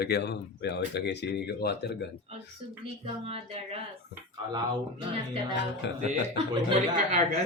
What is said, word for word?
Lagay ako, kaya ako lagay si water gun. Magsugli ka nga daras. Kalaw na. Ingat ka daw. Hindi, bumalik ka agad.